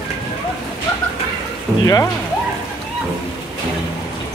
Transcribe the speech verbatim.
Ja.